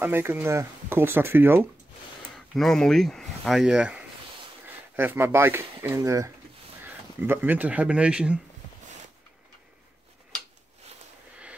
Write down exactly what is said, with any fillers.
I make a uh, cold start video. Normally I uh, have my bike in the winter hibernation.